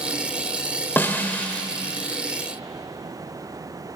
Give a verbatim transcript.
(no speech)